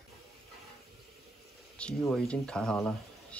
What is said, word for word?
鸡我已经砍好了，